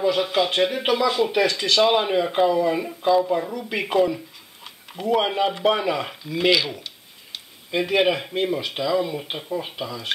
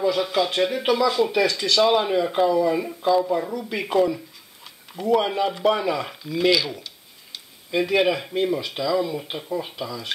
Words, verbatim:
Arvoisat katsojat, nyt on makutestissä Alanyökaupan kaupan Rubicon Guanabana mehu. En tiedä millaista tää on, mutta kohtahan